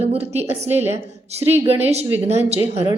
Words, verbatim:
मूर्ती असलेल्या श्री गणेश विघ्नांचे हरण